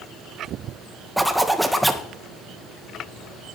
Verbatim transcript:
(no speech)